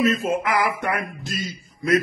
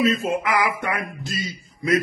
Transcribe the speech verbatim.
me for half time D.